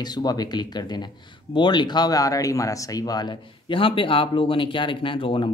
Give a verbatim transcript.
सुबह पे क्लिक कर देना है। बोर्ड लिखा हुआ है ऑलरेडी, हमारा सही वाल है। यहाँ पे आप लोगों ने क्या लिखना है, रो नंबर